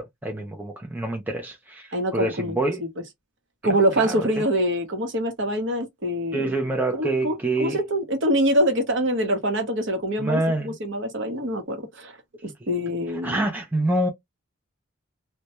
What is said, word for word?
ahí mismo, como que no me interesa. Ay, no, Porque como, si como, voy, sí, pues. Como los fans claro, sufridos sí. de, ¿cómo se llama esta vaina? Este, Sí, sí, mira, ¿cómo, que, cómo, cómo se que, estos, estos niñitos de que estaban en el orfanato que se lo comió Monse? ¿Cómo man. se llamaba esa vaina? No me acuerdo. Este, Ah, no,